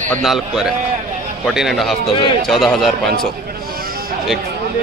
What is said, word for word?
ಹದಿನಾಲ್ಕೂವರೆ fourteen and half thousand ಚೌದ ಹಜಾರ್ ಪಾಂಚ್ ಸौ एक